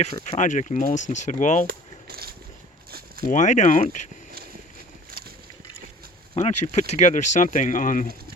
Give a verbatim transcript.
for a project, and Mollison said, well, why don't why don't you put together something on